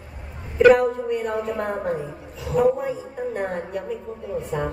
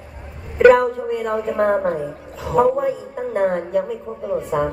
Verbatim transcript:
เราจะเวลาจะมาใหม่เพราะว่าอีกตั้งนานยังไม่ครบกำหนดสาม